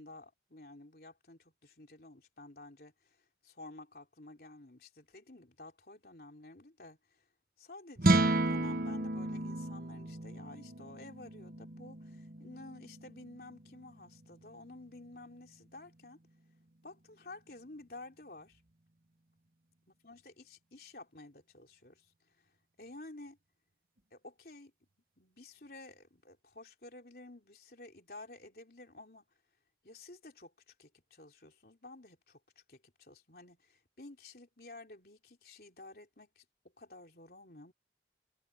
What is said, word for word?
Da yani bu yaptığın çok düşünceli olmuş. Ben daha önce sormak aklıma gelmemişti. Dediğim gibi daha toy dönemlerimdi de sadece bir dönem ben de böyle insanların işte ya işte o ev arıyor da bu n- işte bilmem kimi hasta da onun bilmem nesi derken baktım herkesin bir derdi var. Sonuçta iş, iş yapmaya da çalışıyoruz. E yani e, okey bir süre e, hoş görebilirim, bir süre idare edebilirim ama ya siz de çok küçük ekip çalışıyorsunuz. Ben de hep çok küçük ekip çalıştım. Hani bin kişilik bir yerde bir iki kişi idare etmek o kadar zor olmuyor mu?